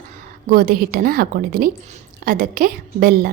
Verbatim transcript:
ಗೋಧಿ ಹಿಟ್ಟನ್ನು ಹಾಕ್ಕೊಂಡಿದ್ದೀನಿ. ಅದಕ್ಕೆ ಬೆಲ್ಲ